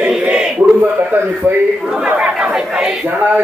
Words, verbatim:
குடும்ப கட்டமைப்பை ஜனநாயக